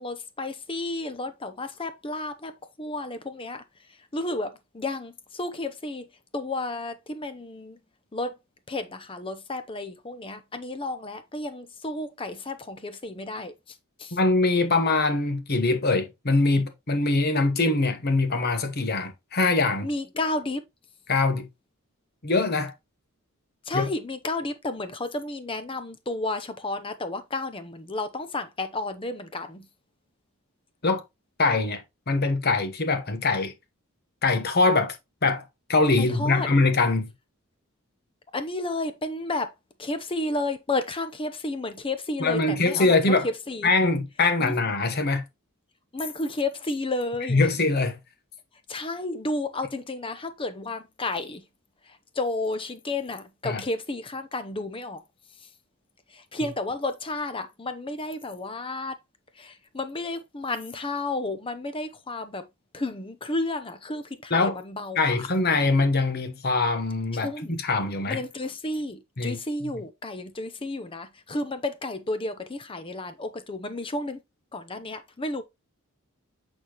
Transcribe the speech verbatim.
รสสไปซี่รสแบบว่าแซ่บลาบแซ่บคั่วอะไรพวกเนี้ยรู้สึกแบบยังสู้ เค เอฟ ซี ตัวที่เป็นรสเผ็ดอะค่ะรสแซ่บอะไรพวกเนี้ยอันนี้ลองแล้วก็ยังสู้ไก่แซ่บของ เค เอฟ ซี ไม่ได้มันมีประมาณกี่ดิปเอ่ยมันมีมันมีน้ำจิ้มเนี่ยมันมีประมาณสักกี่อย่างห้าอย่างมีเก้าดิปเก้าดิปเยอะนะใช่มีเก้าดิปแต่เหมือนเขาจะมีแนะนำตัวเฉพาะนะแต่ว่าเก้าเนี่ยเหมือนเราต้องสั่งแอดออนด้วยเหมือนกันแล้วไก่เนี่ยมันเป็นไก่ที่แบบเหมือนไก่ไก่ทอดแบบแบบเกาหลีนะอเมริกันอันนี้เลยเป็นแบบ เค เอฟ ซี เลยเปิดข้าง เค เอฟ ซี เหมือน เค เอฟ ซี เลยแต่ เค เอฟ ซี อะไรที่แบบแป้งแป้งหนาๆใช่ไหมมันคือ เค เอฟ ซี เลย เค เอฟ ซี เลยใช่ดูเอาจริงๆนะถ้าเกิดวางไก่โจชิคเก้นอะกับ เค เอฟ ซี ข้างกันดูไม่ออกเพียงแต่ว่ารสชาติอะมันไม่ได้แบบว่ามันไม่ได้มันเท่ามันไม่ได้ความแบบถึงเครื่องอะเครื่องพริกไทยมันเบาไก่ข้างในมันยังมีความแบบชุ่มฉ่ำอยู่ไหมมันยังจุยซี่จุยซี่อยู่ไก่ยังจุยซี่อยู่นะคือมันเป็นไก่ตัวเดียวกับที่ขายในร้านโอกาจูมันมีช่วงนึงก่อนหน้านี้ไม่รู้